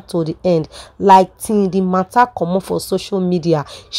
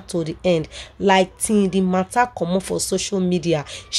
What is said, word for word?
to the end, like till the matter come up for social media.